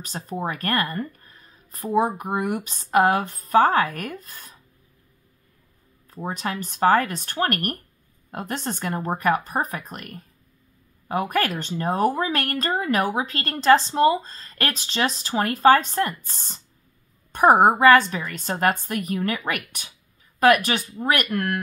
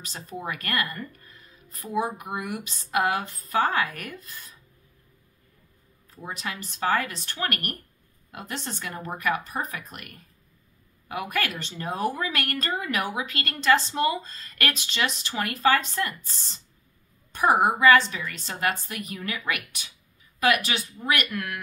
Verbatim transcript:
groups of four again, four groups of five. four times five is twenty. Oh, this is going to work out perfectly. Okay, there's no remainder, no repeating decimal. It's just twenty-five cents per raspberry, so that's the unit rate. But just written